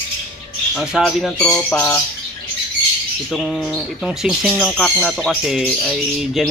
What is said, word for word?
Ang sabi ng tropa, itong itong singsing ng cock na to kasi ay